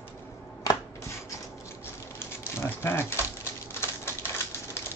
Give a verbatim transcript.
Last pack.